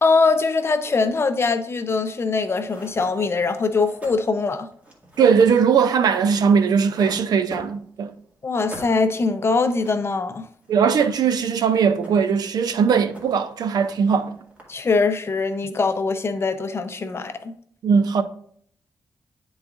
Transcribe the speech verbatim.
哦，就是它全套家具都是那个什么小米的，然后就互通了。对对，就如果他买的是小米的，就是可以是可以这样的。对。哇塞，挺高级的呢。对，而且就是其实小米也不贵，就其实成本也不高，就还挺好的。确实，你搞得我现在都想去买了。嗯，好。